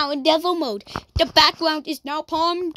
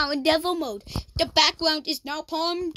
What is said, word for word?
In devil mode. The background is now palm